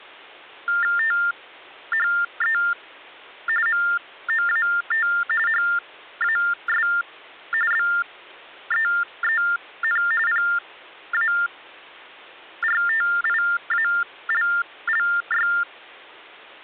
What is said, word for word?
(no speech)